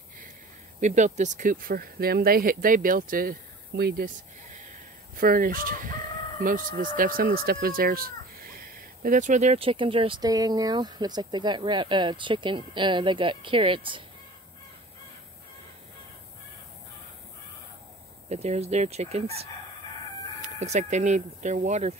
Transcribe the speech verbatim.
We built this coop for them. They they built it. We just furnished most of the stuff. Some of the stuff was theirs. But that's where their chickens are staying now. Looks like they got uh, chicken. Uh, they got carrots. But there's their chickens. Looks like they need their water